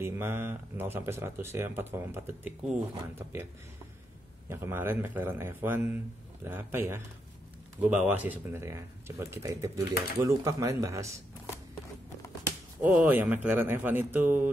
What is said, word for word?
lima nol sampai seratus ya empat koma empat detik. Uh, mantap ya. Yang kemarin McLaren F satu berapa ya? Gue bawa sih sebenarnya. Coba kita intip dulu ya. Gue lupa kemarin bahas. Oh, yang McLaren F satu itu